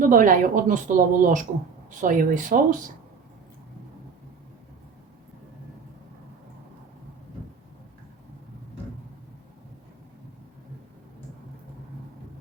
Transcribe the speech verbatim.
Добавляю одну столову ложку соєвий соус.